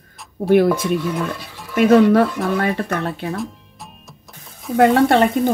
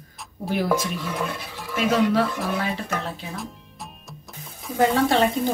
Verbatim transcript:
ഉപയോഗിച്ചിരിക്കുന്നത്. അപ്പോൾ ഇതൊന്ന് നന്നായിട്ട് തിളയ്ക്കണം. വെള്ളം തിളയ്ക്കുന്നു